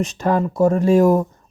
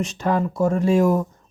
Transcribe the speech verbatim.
অনুষ্ঠান করলেও